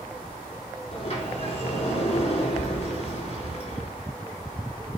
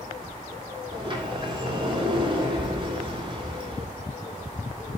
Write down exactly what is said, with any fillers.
(no speech)